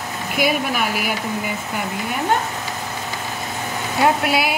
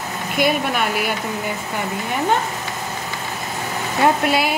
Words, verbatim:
खेल बना लिया तुमने इसका भी, है ना? प्ले